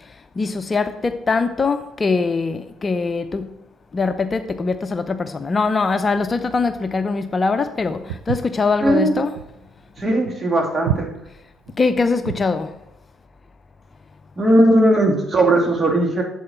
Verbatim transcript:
disociarte tanto que, que tú de repente te conviertas a la otra persona. No, no, o sea, lo estoy tratando de explicar con mis palabras, pero ¿tú has escuchado algo de esto? Sí, sí, bastante. ¿Qué, qué has escuchado? Mm, sobre sus orígenes,